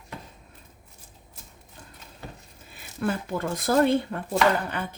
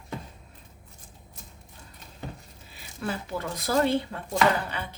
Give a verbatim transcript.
Mapuro, sorry, mapuro lang aking